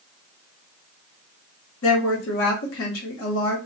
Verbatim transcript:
There were throughout the country a large